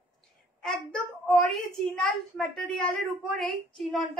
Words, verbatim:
একদম অরিজিনাল ম্যাটেরিয়ালের উপর এই চিননটা